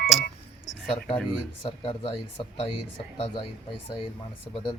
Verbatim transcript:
पण सरकार येईल, सरकार जाईल, सत्ता येईल, सत्ता जाईल, पैसा येईल, माणसं बदल